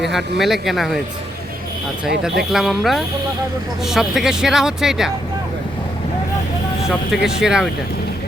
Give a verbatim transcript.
হাট মেলে কেনা হয়েছে। আচ্ছা, এটা দেখলাম আমরা। সব থেকে সেরা হচ্ছে এটা, সব থেকে সেরা ওইটা।